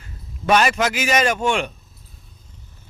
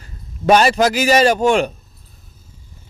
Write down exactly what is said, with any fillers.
Bike ફાકી જાય ડફોળ.